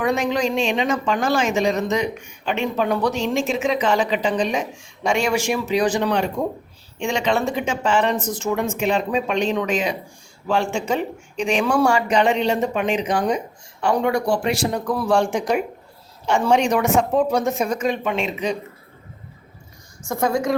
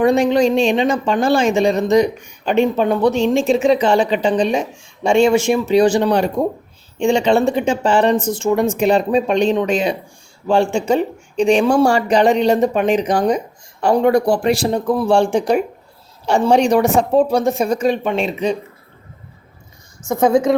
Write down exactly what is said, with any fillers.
குழந்தைங்களும் இன்னும் என்னென்ன பண்ணலாம் இதிலிருந்து அப்படின்னு பண்ணும்போது இன்றைக்கி இருக்கிற காலகட்டங்களில் நிறைய விஷயம் பிரயோஜனமாக இருக்கும். இதில் கலந்துக்கிட்ட பேரண்ட்ஸ் ஸ்டூடெண்ட்ஸ்க்கு எல்லாருக்குமே பள்ளியினுடைய வாழ்த்துக்கள். இது எம்எம் ஆர்ட் கேலரியிலேருந்து பண்ணியிருக்காங்க, அவங்களோட கோஆப்ரேஷனுக்கும் வாழ்த்துக்கள். அது மாதிரி இதோட சப்போர்ட் வந்து ஃபெவிக்ரில் பண்ணியிருக்கு. ஸோ ஃபெவிக்ரில்